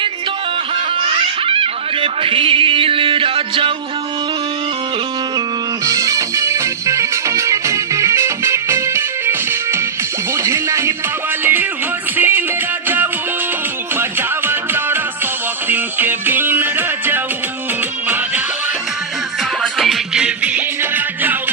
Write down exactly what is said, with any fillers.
अरे फील राजाऊ बुझ नहीं पावली होसीन राजाऊ बजावा तोड़ा सवतीन के बीन राजाऊ बजावा तोड़ा सवतीन के बीन राजाऊ